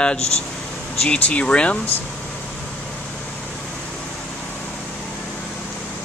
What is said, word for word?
G T rims.